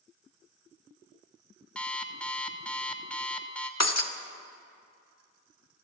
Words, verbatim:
(no speech)